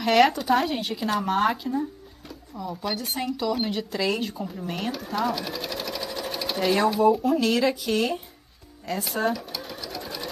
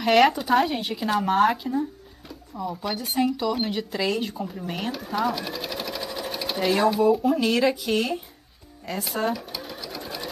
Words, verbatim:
reto, tá, gente? Aqui na máquina. Ó, pode ser em torno de três de comprimento, tá? Ó. E aí eu vou unir aqui essa